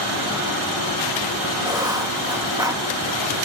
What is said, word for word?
(no speech)